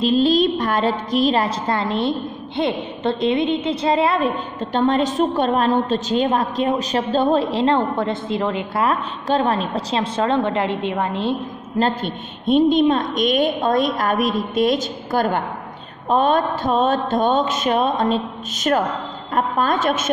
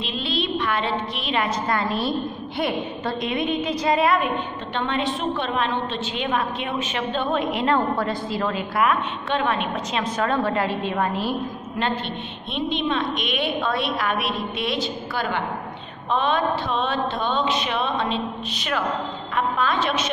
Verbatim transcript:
દિલ્હી ભારત કી રાજધાની હે। તો એવી રીતે જ્યારે આવે તો તમારે શું કરવાનું, તો જે વાક્ય શબ્દ હોય એના ઉપર જ શિરોરેખા કરવાની, પછી આમ સળંગ અડાડી દેવાની નથી। હિન્દીમાં એ ऐ આવી રીતે જ કરવા। અ થ ધ ક્ષ અને શ્ર આ પાંચ અક્ષર